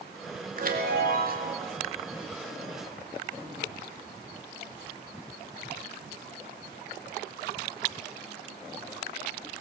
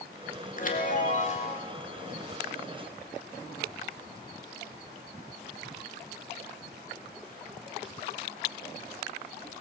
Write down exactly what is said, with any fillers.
(no speech)